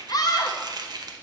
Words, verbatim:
(no speech)